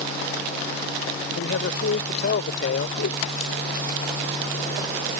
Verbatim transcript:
You can never fool to tell the tale.